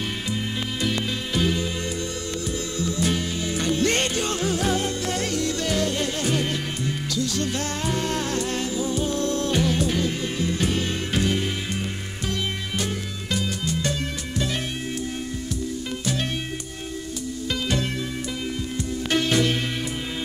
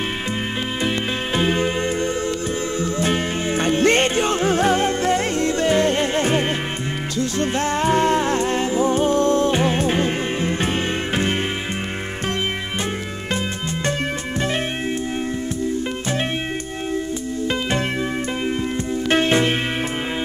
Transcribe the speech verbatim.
I need your love, baby, to survive. Oh.